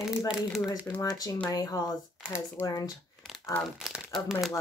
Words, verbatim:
Anybody who has been watching my hauls has learned um, of my love